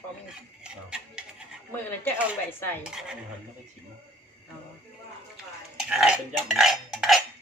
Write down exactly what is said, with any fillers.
พอมือมือน่ะจะเอาใบใส่หันไม่ได้ชิมเป็นยับ